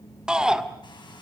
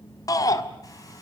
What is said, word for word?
(no speech)